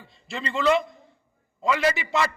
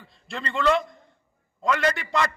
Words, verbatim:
জমিগুলো অলরেডি পাট